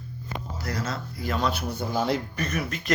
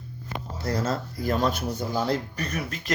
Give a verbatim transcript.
Deyene yamaç mızırlanı bir gün bir